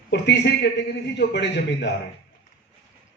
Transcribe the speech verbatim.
और तीसरी कैटेगरी थी जो बड़े जमींदार हैं,